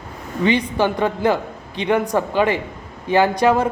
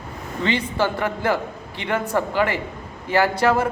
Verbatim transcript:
वीज तंत्रज्ञ किरण सपकाळे यांच्यावर